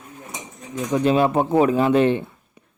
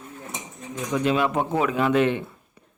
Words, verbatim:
ਦੇਖੋ ਜਿਵੇਂ ਆਪਾਂ ਘੋੜੀਆਂ ਦੇ